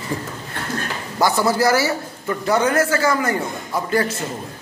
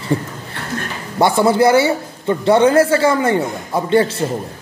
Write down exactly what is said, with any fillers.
बात समझ में आ रही है? तो डरने से काम नहीं होगा, अपडेट से होगा।